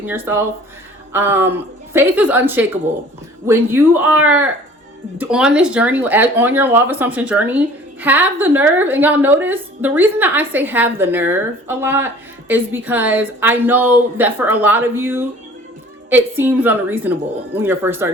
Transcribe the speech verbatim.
yourself. Um, faith is unshakable. When you are on this journey, on your law of assumption journey, have the nerve. And y'all notice the reason that I say have the nerve a lot is because I know that for a lot of you, it seems unreasonable when you're first starting.